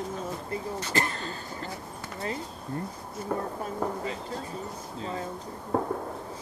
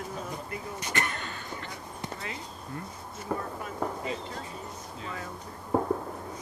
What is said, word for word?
Big old turkeys, right? Hmm? It's more fun than big turkeys, wild turkeys.